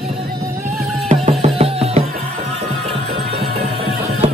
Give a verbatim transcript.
(no speech)